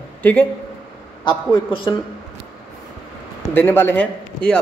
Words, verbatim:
ठीक है, आपको एक क्वेश्चन देने वाले हैं, ये